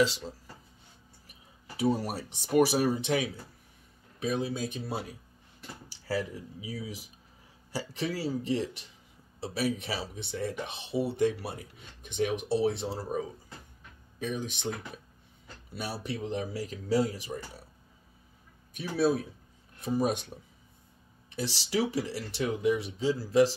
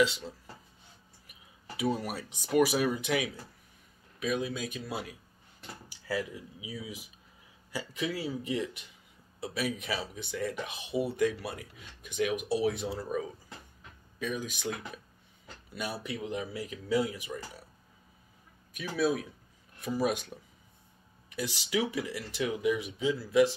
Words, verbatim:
wrestler, doing like sports and entertainment, barely making money, had to use, couldn't even get a bank account because they had to hold their money because they was always on the road, barely sleeping. Now people that are making millions right now, few million from wrestling. It's stupid until there's a good investment.